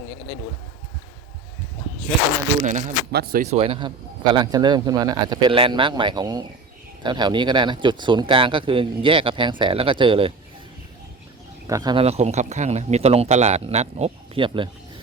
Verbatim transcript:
นี้ก็ได้ดูช่วยกันมาดูหน่อยนะครับวัดสวยๆนะครับกำลังจะเริ่มขึ้นมานะอาจจะเป็นแลนด์มาร์คใหม่ของแถวๆนี้ก็ได้นะจุดศูนย์กลางก็คือแยกกำแพงแสนแล้วก็เจอเลยการคมนาคมคับข้างนะมีตลงตลาดนัดโอ๊บเพียบเลย